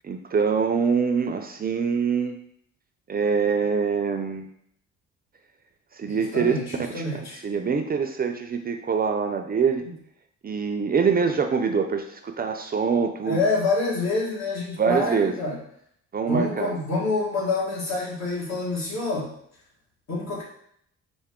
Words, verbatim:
Então, assim, é, seria interessante, cara. Justamente. Seria bem interessante a gente colar lá na dele. E ele mesmo já convidou para escutar som, tudo, É, várias vezes, né? A gente várias marca, vezes. cara. Vamos Vamos, marcar. vamos mandar uma mensagem pra ele falando assim, ó, vamos